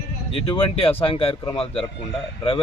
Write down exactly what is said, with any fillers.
ఎటువంటి అసాంఘిక కార్యక్రమాలు జరగకుండా డ్రైవర్